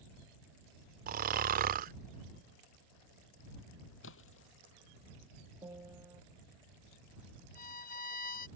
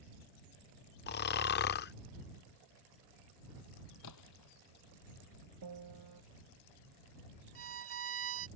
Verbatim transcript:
(no speech)